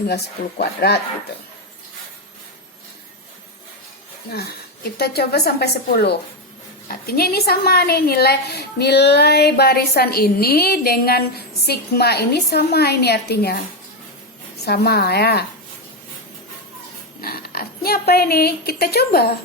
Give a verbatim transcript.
hingga sepuluh kuadrat gitu. Nah, kita coba sampai sepuluh. Artinya ini sama nih, nilai nilai barisan ini dengan sigma ini sama, ini artinya sama ya. Nah, artinya apa ini? Kita coba.